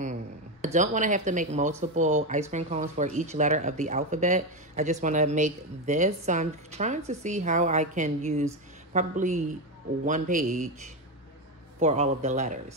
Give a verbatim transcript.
I don't want to have to make multiple ice cream cones for each letter of the alphabet. I just want to make this. So I'm trying to see how I can use probably one page for all of the letters.